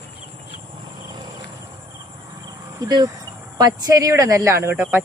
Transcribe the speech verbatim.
ഇത് പച്ചരിയുടെ നെല്ലാണ് കേട്ടോ.